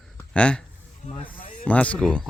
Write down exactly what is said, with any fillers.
হ্যাঁ মাস্কো